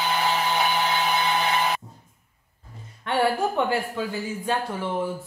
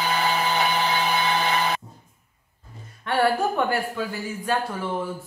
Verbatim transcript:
Allora, dopo aver spolverizzato lo